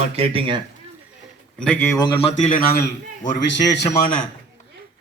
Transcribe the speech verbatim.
கேட்டீங்க. இன்றைக்கு உங்கள் மத்தியில் நாங்கள் ஒரு விசேஷமான